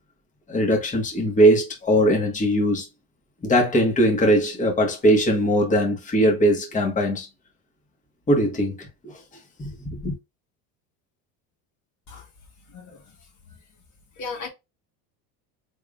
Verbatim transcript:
reductions in waste or energy use that tend to encourage uh, participation more than fear based campaigns. What do you think? Yeah, I